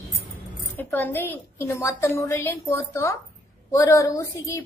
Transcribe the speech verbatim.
இப்போ வந்து இந்த மொத்த நூலையும் கோர்த்தோம். ஒரு ஒரு ஊசிக்கு